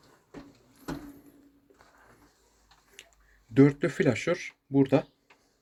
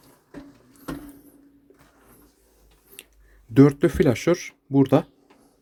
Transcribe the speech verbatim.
Dörtlü flaşör burada.